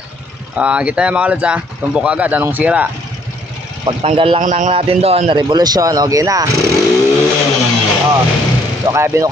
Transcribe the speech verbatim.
Uh, kita yung mga lods ha. Tumbok agad. Anong sira? Pagtanggal lang nang natin doon, revolution, okay na. Oh. So kaya binuksan